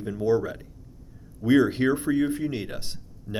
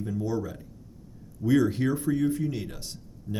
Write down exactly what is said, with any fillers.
even more ready. We are here for you if you need us.